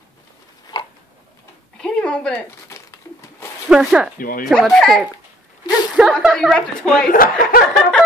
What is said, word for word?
I can't even open it. You want me to? Too much tape. I thought you wrapped it twice.